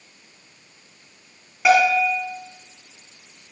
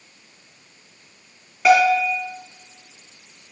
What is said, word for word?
(no speech)